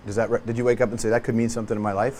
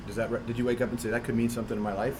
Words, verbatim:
Does that, did you wake up and say, that could mean something in my life?